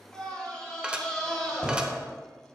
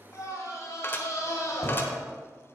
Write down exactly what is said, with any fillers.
(no speech)